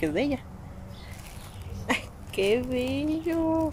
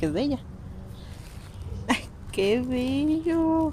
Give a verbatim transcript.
Es bella. ¡Ay, qué bello!